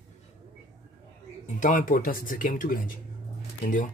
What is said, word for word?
Então a importância disso aqui é muito grande, entendeu?